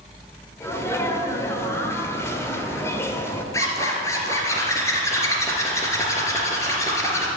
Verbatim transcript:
(no speech)